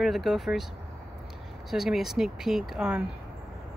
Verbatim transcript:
of the Gophers. So there's gonna be a sneak peek on